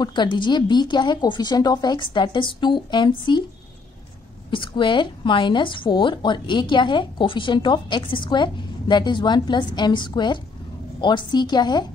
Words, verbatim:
Put कर दीजिए। b क्या है, coefficient of x, that is to M C square minus four, और a क्या है, coefficient of x square, that is one plus M square, और c क्या है,